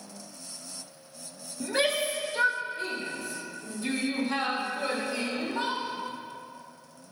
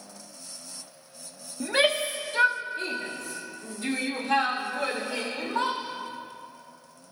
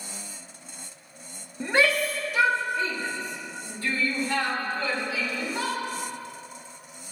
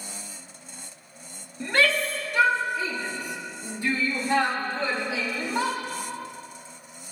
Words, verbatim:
Mister Venus, do you have good English?